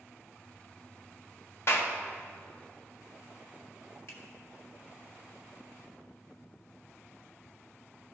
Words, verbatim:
(no speech)